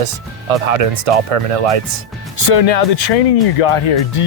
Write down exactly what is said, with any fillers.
of how to install permanent lights. So now the training you got here, do